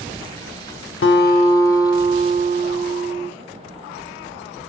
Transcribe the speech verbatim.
(no speech)